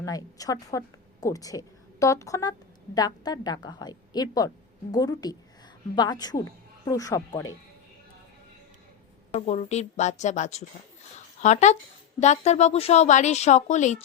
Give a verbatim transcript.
যন্ত্রণায় ছটফট করছে। তৎক্ষণাৎ ডাক্তার ডাকা হয়। এরপর গরুটি বাছুর প্রসব করে। গরুটির বাচ্চা বাছুর হয়। হঠাৎ ডাক্তারবাবু সহ বাড়ির সকলেই